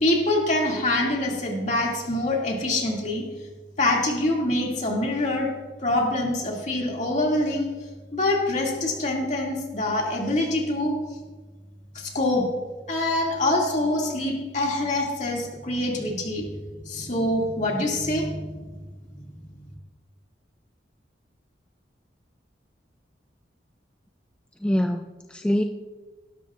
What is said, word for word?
People can handle the setbacks more efficiently. Fatigue makes a mirror problems feel overwhelming, but rest strengthens the ability to scope, and also sleep enhances creativity. So, what do you say? Yeah, sleep